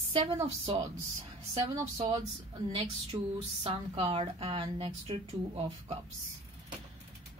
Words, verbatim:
Seven of Swords. Seven of Swords next to Sun card and next to Two of Cups.